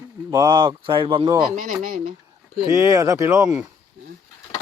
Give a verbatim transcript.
บอกใส่บังดูแม่แม่แม่แม่พี่เอาทั้งพี่ลง